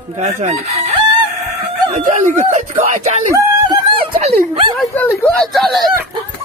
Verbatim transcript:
Kau Charlie. Charlie, kau Charlie. Charlie, kau Charlie. Kau Charlie.